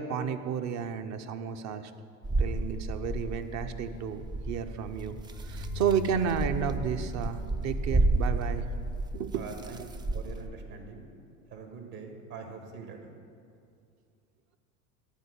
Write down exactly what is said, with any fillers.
Pani Puri and samosas, telling it's a very fantastic to hear from you. So we can uh, end up this. Uh, take care. Bye bye. Uh, thanks for your understanding. Have a good day. I hope see you later.